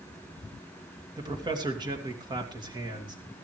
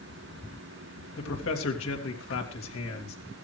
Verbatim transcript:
The Professor gently clapped his hands.